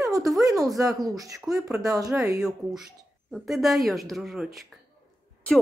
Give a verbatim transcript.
Я вот вынул заглушечку и продолжаю ее кушать. Ну ты даешь, дружочек.